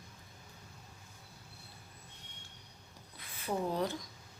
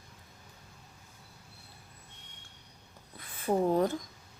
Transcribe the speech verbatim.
four